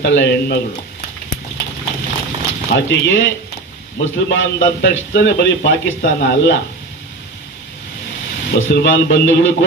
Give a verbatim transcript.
ಅಲ್ಲ ಹೆಣ್ಮಗಳು ಆಕೆಗೆ ಮುಸಲ್ಮಾನ್ ಅಂದ ತಕ್ಷಣ ಬರೀ ಪಾಕಿಸ್ತಾನ ಅಲ್ಲ, ಮುಸಲ್ಮಾನ್ ಬಂಧುಗಳು